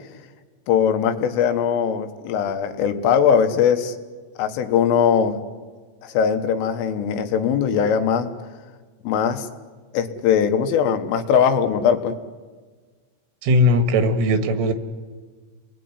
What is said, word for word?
por más que sea no, la- el pago, a veces hace que uno se adentre más en ese mundo y haga más, más, este, ¿cómo se llama? Más trabajo como tal, pues. Sí, no, claro. Y otra cosa